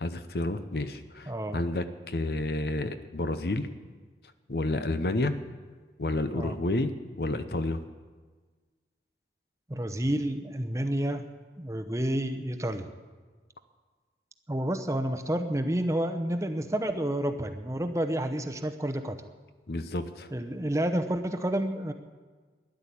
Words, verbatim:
هات اختيارات ماشي. اه عندك آه، برازيل ولا ألمانيا ولا اه الأوروغواي ولا إيطاليا؟ برازيل، المانيا، اوروجواي، ايطاليا. هو بص، هو انا محتار ما بين، هو نبقى نستبعد اوروبا، يعني اوروبا دي حديثه شويه في كره القدم. بالظبط. ال- اللي اقدم في كره القدم